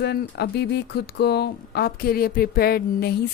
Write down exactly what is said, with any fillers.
अभी भी खुद को आपके लिए प्रिपेयर्ड नहीं